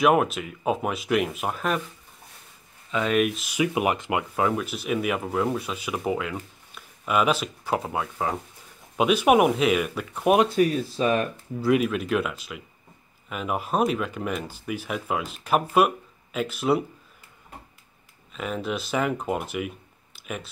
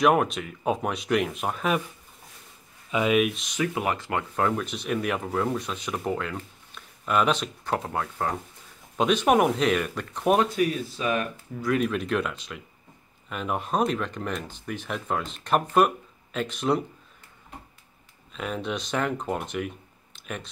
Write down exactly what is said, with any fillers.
majority of my streams. I have a Superlux microphone, which is in the other room, which I should have brought in. Uh, that's a proper microphone. But this one on here, the quality is uh, really, really good actually. And I highly recommend these headphones. Comfort, excellent. And uh, sound quality, excellent.